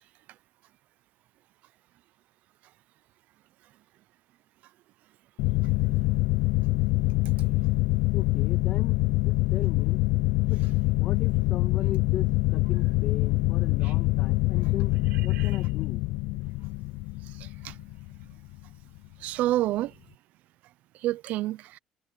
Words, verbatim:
Okay, then just tell me, but what if someone is just stuck in pain for a long time and then what can I do? So, you think